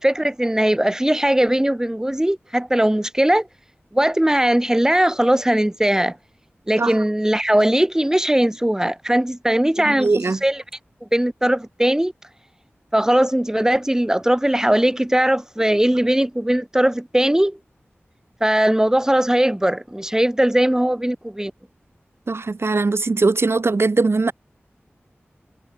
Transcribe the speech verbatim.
فكرة ان هيبقى في حاجة بيني وبين جوزي حتى لو مشكلة، وقت ما هنحلها خلاص هننساها، لكن صح. اللي حواليكي مش هينسوها، فانت استغنيتي عن حقيقة. الخصوصية اللي بينك وبين الطرف التاني. فخلاص انت بدأتي الأطراف اللي حواليكي تعرف ايه اللي بينك وبين الطرف التاني، فالموضوع خلاص هيكبر، مش هيفضل زي ما هو بينك وبينه. صح فعلا. بصي انتي قلتي نقطة بجد مهمة